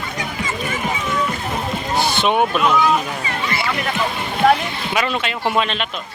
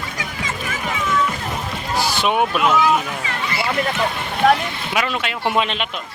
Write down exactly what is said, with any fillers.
So, bulong na. Marunong kayong kumuha ng lato?